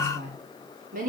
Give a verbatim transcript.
Many